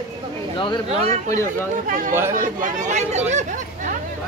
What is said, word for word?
blogger blogger पढ्यो blogger